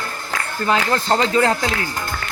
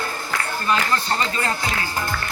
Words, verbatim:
তুই মাইকে বল সবাই জোরে হাততালি দিবি।